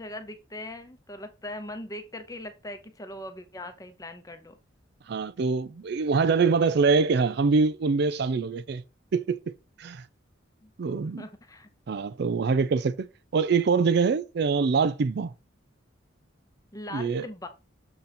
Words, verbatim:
जगह दिखते हैं तो लगता है, मन देख करके ही लगता है कि चलो अभी यहाँ कहीं प्लान कर लो। हाँ, तो वहां जाने के बाद ऐसा लगा कि हाँ हम भी उनमें शामिल हो गए हैं। तो हाँ, तो वहां क्या कर सकते हैं। और एक और जगह है अ, लाल टिब्बा। लाल ये टिब्बा।